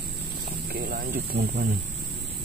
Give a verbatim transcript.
Oke, lanjut teman-teman.